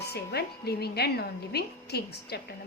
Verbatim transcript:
seven living and non-living things. Chapter number